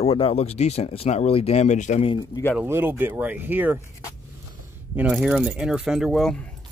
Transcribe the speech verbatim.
or whatnot looks decent. It's not really damaged. I mean, you got a little bit right here, you know, here on the inner fender well.